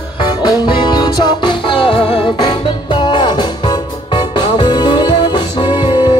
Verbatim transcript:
Only you talk about, remember, I will never say.